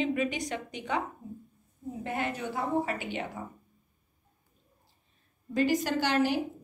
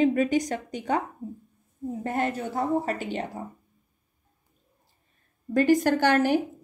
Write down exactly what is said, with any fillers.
British शक्ति का भय जो था वो हट गया था। ब्रिटिश सरकार ने